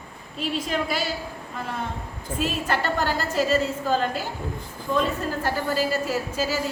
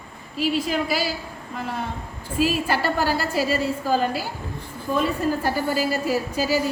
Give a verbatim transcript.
ఈ విషయంకై మన సి చట్టపరంగా చర్య తీసుకోవాలండి. పోలీసులు చట్టపరంగా చర్య